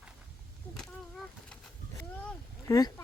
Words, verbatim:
ฮะ